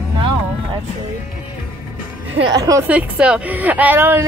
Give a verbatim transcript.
No, actually. I don't think so. I don't